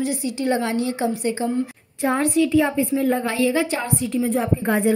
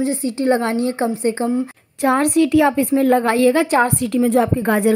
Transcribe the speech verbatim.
मुझे सीटी लगानी है कम से कम चार सीटी आप इसमें लगाइएगा। चार सीटी में जो आपकी गाजर